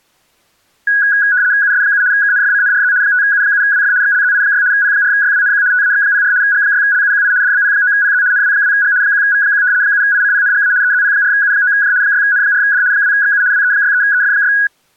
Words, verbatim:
(no speech)